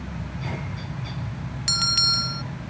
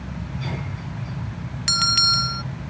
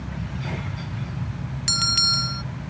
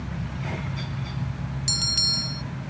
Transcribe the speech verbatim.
(no speech)